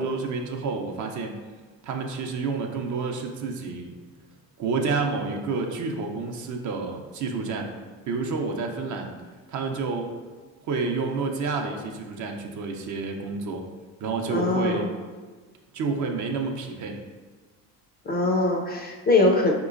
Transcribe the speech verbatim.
欧洲这边之后，我发现他们其实用的更多的是自己国家某一个巨头公司的技术栈，比如说我在芬兰，他们就会用诺基亚的一些技术栈去做一些工作，然后就会、嗯、就会没那么匹配。哦，那有可能。